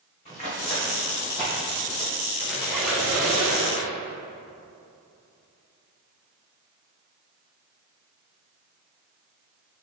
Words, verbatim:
(no speech)